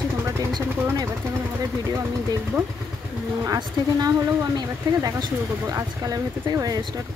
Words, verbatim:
তোমরা টেনশন করো না, এবার থেকে তোমাদের ভিডিও আমি দেখবো। আজ থেকে না হলেও আমি এবার থেকে দেখা শুরু করবো, আজকালের ভেতর থেকে স্টার্ট